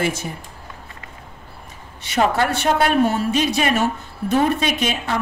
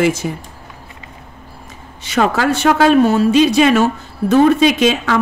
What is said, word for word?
হয়েছে। সকাল সকাল মন্দির যেন দূর থেকে